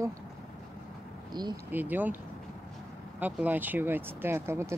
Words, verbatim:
И идем оплачивать. Так, а вот это